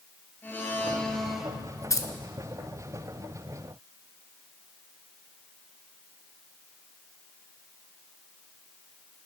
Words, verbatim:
(no speech)